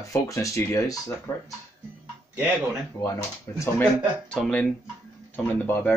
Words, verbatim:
Faulkner Studios, is that correct? Yeah, go on then. Why not? With Tomlin, Tomlin, Tomlin the Barbarian.